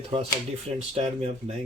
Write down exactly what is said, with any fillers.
थोड़ा सा different style में अपनाएंगे।